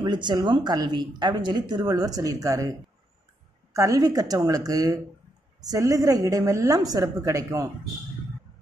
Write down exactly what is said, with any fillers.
விழுச்செல்வம் கல்வி அப்படின்னு சொல்லி திருவள்ளுவர் சொல்லியிருக்காரு. கல்வி கற்றவங்களுக்கு செல்லுகிற இடமெல்லாம் சிறப்பு கிடைக்கும்.